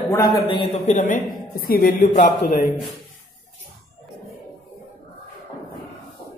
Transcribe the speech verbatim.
गुणा कर देंगे तो फिर हमें इसकी वैल्यू प्राप्त हो जाएगी।